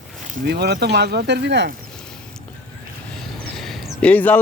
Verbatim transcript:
জীবনে তো মাছ ধরতে পারবি না এই জাল